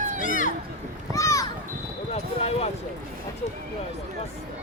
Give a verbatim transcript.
Ona burayı var. Çok burayı var.